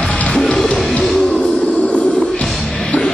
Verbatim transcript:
(no speech)